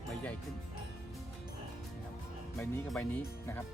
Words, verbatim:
ใบใหญ่ขึ้นใบนี้กับใบนี้นะครับ